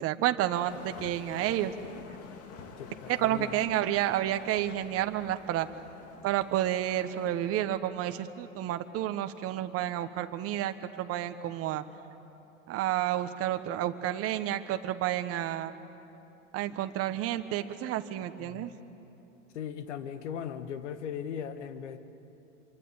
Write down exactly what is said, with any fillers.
¿Se da cuenta, no? Antes de que lleguen a ellos. Con los que queden habría, habría que ingeniárnoslas para, para poder sobrevivir, ¿no? Como dices tú, tomar turnos, que unos vayan a buscar comida, que otros vayan como a, a, buscar, otro, a buscar leña, que otros vayan a, a encontrar gente, cosas así, ¿me entiendes? Sí, y también que bueno, yo preferiría en vez